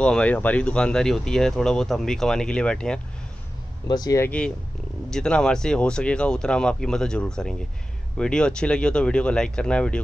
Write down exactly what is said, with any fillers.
तो हमारी हमारी दुकानदारी होती है, थोड़ा बहुत हम भी कमाने के लिए बैठे हैं। बस ये है कि जितना हमारे से हो सकेगा उतना हम आपकी मदद ज़रूर करेंगे। वीडियो अच्छी लगी हो तो वीडियो को लाइक करना है, वीडियो